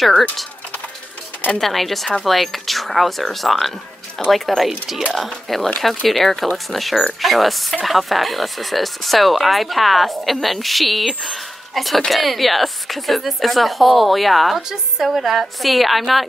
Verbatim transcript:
shirt, and then I just have like trousers on. I like that idea. Okay, look how cute Erica looks in the shirt. Show us how fabulous this is. So There's I passed hole. and then she I took it. In. Yes, because it, it's a hole, hole. yeah. I'll just sew it up. See, I'm not